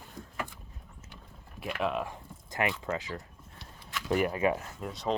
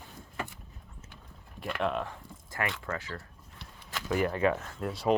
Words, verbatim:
get uh, tank pressure. But yeah, I got this whole